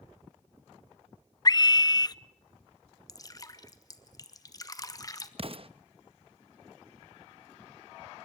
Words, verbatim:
(no speech)